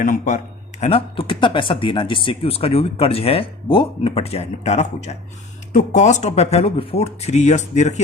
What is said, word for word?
Number, है ना। तो कितना पैसा देना जिससे कि उसका जो भी कर्ज है वो निपट जाए, निपटारा हो जाए। तो cost of buffalo before three years they रखी है।